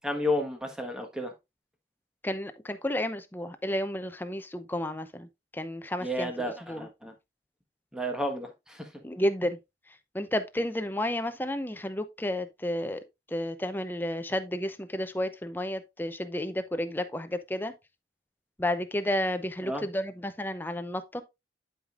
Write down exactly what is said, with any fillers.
كام يوم مثلًا أو كده؟ كان كان كل أيام الأسبوع، إلا يوم الخميس والجمعة مثلًا، كان خمس ياه! أيام في ده الأسبوع. ده إرهاق ده. جدًا، وأنت بتنزل المَيّة مثلًا يخلّوك ت ت تعمل شَد جسم كده شوية في المَيّة، تشد إيدك ورجلك وحاجات كده، بعد كده بيخلّوك آه. تتدرّب مثلًا على النَطّة.